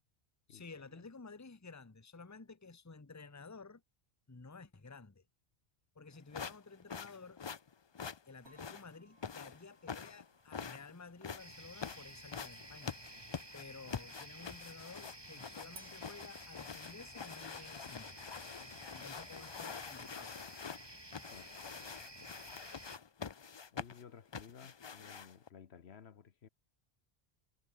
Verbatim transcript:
Sí, el Atlético de Madrid es grande, solamente que su entrenador no es grande. Porque si tuvieran otro entrenador, el Atlético de Madrid daría pelea al Real Madrid y Barcelona por esa Liga de España. Pero tienen un entrenador que solamente juega a defenderse y no a ir a ascender. Entonces que va a estar complicado. Hay otras ligas, como la italiana, por ejemplo.